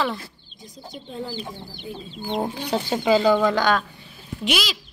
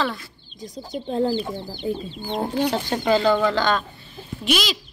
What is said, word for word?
जो सबसे पहला निकला था एक वो सबसे पहला वाला जी